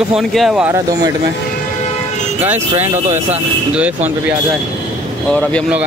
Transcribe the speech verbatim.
तो फ़ोन किया है वो आ रहा है दो मिनट में। गाइस फ्रेंड हो तो ऐसा जो है फ़ोन पे भी आ जाए। और अभी हम लोग